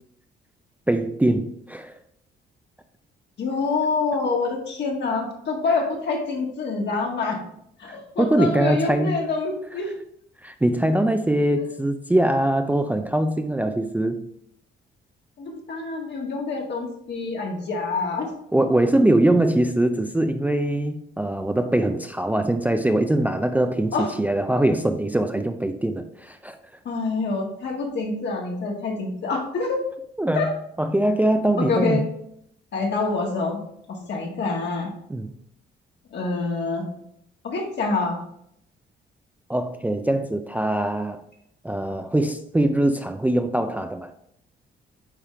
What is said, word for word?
杯垫。哟，我的天哪，都怪我不太精致，你知道吗？我不过你都没有刚刚猜，用这些东西。你猜到那些支架啊，都很靠近的了。其实我不知道没有用这些东西。哎呀，我我也是没有用的，其实只是因为呃我的杯很潮啊，现在所以我一直拿那个瓶子起来的话会有声音，所以我才用杯垫的。哎呦，太不精致了，你真的太精致啊嗯，OK 啊，OK 啊，到你，OK 到 OK，你。来到我的时候，我想一个啊，嗯呃，OK，想好。，OK，这样子它呃会会日常会用到它的嘛？